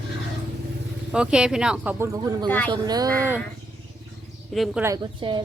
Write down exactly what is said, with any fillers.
โอเคพี่น้องขอบคุณขอบคุณเบิ่งชมเด้ออย่าลืมกดไลค์กดแชร์